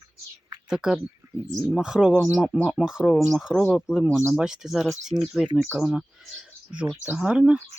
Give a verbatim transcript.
така махрова, махрова, махрова лимона. Бачите, зараз в ціні видно, яка вона жовта, гарна.